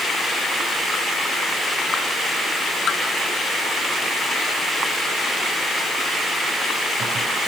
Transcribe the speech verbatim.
(no speech)